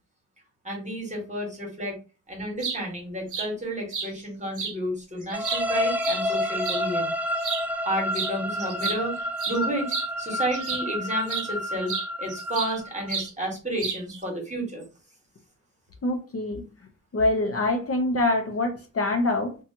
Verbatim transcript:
And these efforts reflect an understanding that cultural expression contributes to national pride and social cohesion. Art becomes a mirror through which society examines itself, its past, and its aspirations for the future. Okay. Well, I think that what stand out